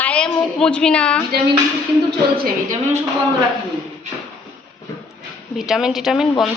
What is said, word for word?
আয়ে মুখ মুছবি না। ভিটামিন কিন্তু চলছে, ভিটামিন ওষুধ বন্ধ রাখিনি। ভিটামিন টিটামিন বন্ধ